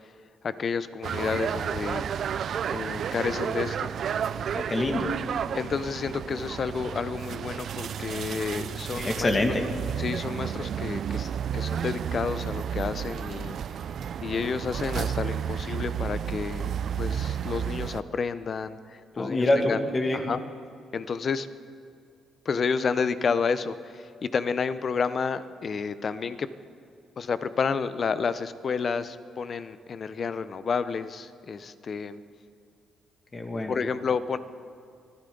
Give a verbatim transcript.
aquellas comunidades donde eh, carecen de esto. Qué lindo. Entonces siento que eso es algo, algo muy bueno porque son excelente. Maestros, sí, son maestros que, que, que son dedicados a lo que hacen y, y ellos hacen hasta lo imposible para que pues los niños aprendan, los oh, niños mira tengan, tú, qué bien. Ajá. Entonces, pues ellos se han dedicado a eso. Y también hay un programa eh, también que, o sea, preparan la, las escuelas, ponen energías renovables, este, qué bueno. Por ejemplo, pon,